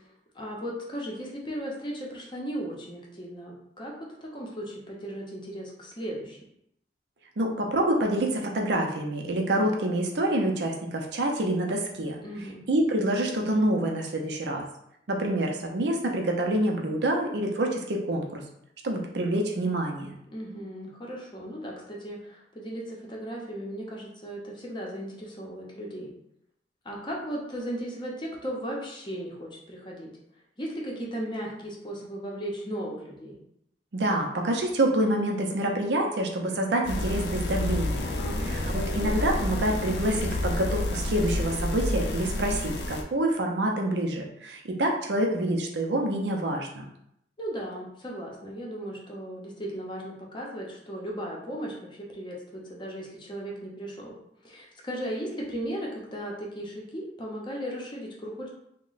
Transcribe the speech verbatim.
А вот скажи, если первая встреча прошла не очень активно, как вот в таком случае поддержать интерес к следующей? Ну, попробуй поделиться фотографиями или короткими историями участников в чате или на доске Мгм. и предложи что-то новое на следующий раз. Например, совместное приготовление блюда или творческий конкурс, чтобы привлечь внимание. Мгм. Хорошо. Ну да, кстати, поделиться фотографиями, мне кажется, это всегда заинтересовывает людей. А как вот заинтересовать тех, кто вообще не хочет приходить? Есть ли какие-то мягкие способы вовлечь новых людей? Да, покажи теплые моменты с мероприятия, чтобы создать интерес без давления. Вот иногда помогает пригласить в подготовку следующего события или спросить, какой формат им ближе. И так человек видит, что его мнение важно. Ну да, согласна. Я думаю, что действительно важно показывать, что любая помощь вообще приветствуется, даже если человек не пришел. Скажи, а есть ли примеры, когда такие шаги помогали расширить круг